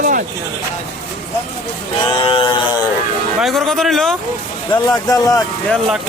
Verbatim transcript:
ভাই করে কত নিল? দেড় লাখ দেড় লাখ দেড় লাখ